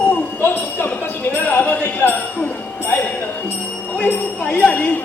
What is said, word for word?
तो तुमच्या मुखाशी निघाला आवाज ऐकला काय म्हणतात? पायी आली